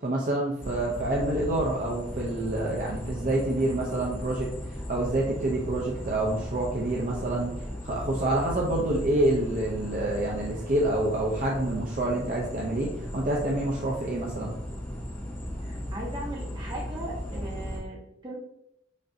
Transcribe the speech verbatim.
فمثلا في علم الاداره او في يعني في ازاي تدير مثلا بروجكت او ازاي تبتدي بروجكت او مشروع كبير مثلا، خصوصا على حسب برضو الايه يعني السكيل او او حجم المشروع اللي انت عايز تعمليه، او انت عايز تعملي مشروع في ايه مثلا؟ عايز اعمل حاجه